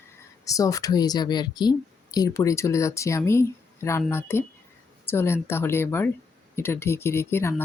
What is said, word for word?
Soft হয়ে যাবে আর কি। এরপরে চলে যাচ্ছি আমি রান্নাতে। চলেন তাহলে এবার এটা ঢেকে রেখে রান্না